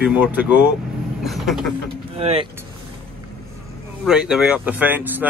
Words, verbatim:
Few more to go. Right, right the way up the fence now.